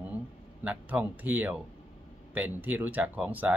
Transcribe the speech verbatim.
นักท่องเที่ยวเป็นที่รู้จักของสา